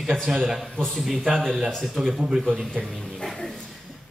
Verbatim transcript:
della possibilità del settore pubblico di intervenire.